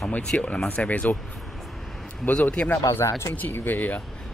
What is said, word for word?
sáu mươi triệu là mang xe về rồi. Vừa rồi thì em đã báo giá cho anh chị về